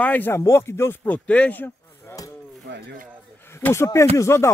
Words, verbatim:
Paz, amor, que Deus proteja. Valeu. O supervisor da